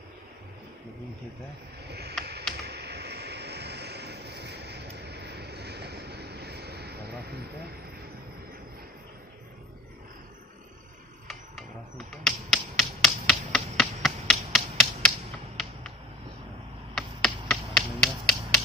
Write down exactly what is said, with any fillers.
Brinquedo. Abraço então. Abraço então.